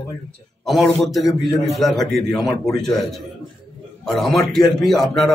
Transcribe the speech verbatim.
আমার উপর থেকে বিজেপি ফ্ল্যাগ হাটিয়ে দিন, আমার পরিচয় আছে। আর আমার টিআরপি আপনারা